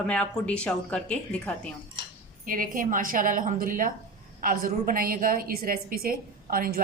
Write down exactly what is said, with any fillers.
मैं आपको dish out करके दिखाती हूँ। ये देखें माशाल्लाह अल्हम्दुलिल्लाह, आप ज़रूर बनाइएगा इस रेसिपी से और एंजॉय